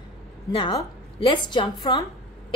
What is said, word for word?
Now let's jump from